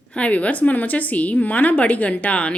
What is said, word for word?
hi viewers, మనం వచ్చేసి మన బడి గంట అనే